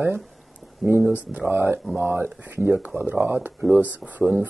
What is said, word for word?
minus drei mal vier Quadrat plus fünf